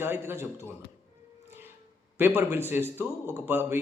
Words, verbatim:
నిజాయితీగా చెప్తూ ఉన్నారు. పేపర్ బిల్స్ వేస్తూ ఒక